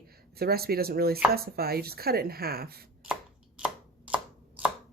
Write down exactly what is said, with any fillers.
If the recipe doesn't really specify, you just cut it in half.